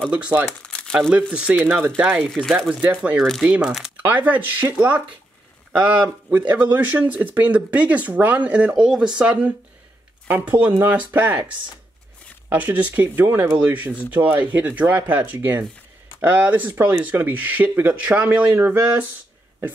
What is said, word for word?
it looks like I live to see another day, because that was definitely a redeemer. I've had shit luck um, with evolutions. It's been the biggest run, and then all of a sudden, I'm pulling nice packs. I should just keep doing evolutions until I hit a dry patch again. Uh, this is probably just going to be shit. We got Charmeleon reverse.